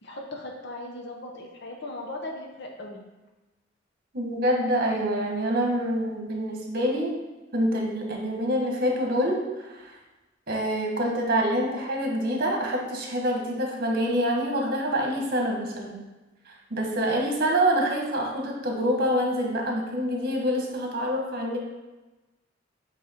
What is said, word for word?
يحط خطة، عايز يضبّط إيه في حياته، الموضوع ده بيفرق أوي. بجد أيوه، يعني أنا م بالنسبة لي كنت ال اليومين اللي فاتوا دول آآ كنت اتعلّمت حاجة جديدة، أخدت شهادة جديدة في مجالي يعني واخداها بقى لي سَنة مثلًا، بس بقى لي سَنة وأنا خايفة آخُد التجربة وأنزل بقى مكان جديد ولسه هاتعرّف على